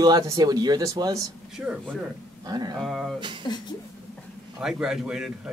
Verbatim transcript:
you allowed to say what year this was? Sure. Sure. I don't know. Uh, I graduated.